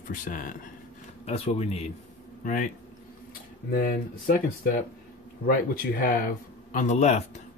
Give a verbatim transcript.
percent. That's what we need, right? And then the second step, write what you have on the left